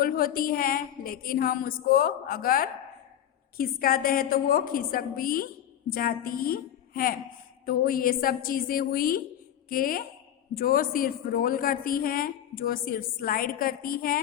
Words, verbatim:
गोल होती है, लेकिन हम उसको अगर खिसकाते हैं तो वो खिसक भी जाती है। तो ये सब चीज़ें हुई कि जो सिर्फ रोल करती है, जो सिर्फ स्लाइड करती है,